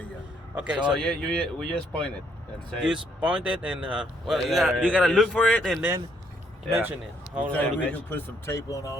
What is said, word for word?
Yeah. Okay, so, so you, you we just point it and say. Just point it and uh, well, yeah, you got you got to look for it and then yeah. mention it. Hold on. We can put some tape on all.